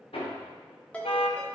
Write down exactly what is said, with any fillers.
(no speech)